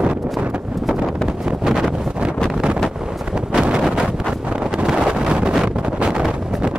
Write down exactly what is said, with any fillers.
(no speech)